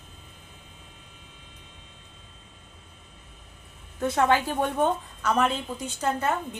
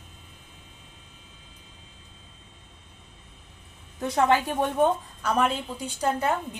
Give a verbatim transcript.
তো সবাইকে বলবো আমার এই প্রতিষ্ঠানটা